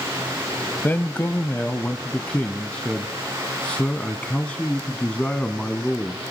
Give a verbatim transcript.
Then Gouvernail went to the king and said, Sir, I counsel you to desire my lord,